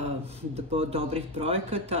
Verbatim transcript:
do dobrih projekata